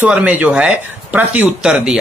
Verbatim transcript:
स्वर में जो है प्रति उत्तर दिया।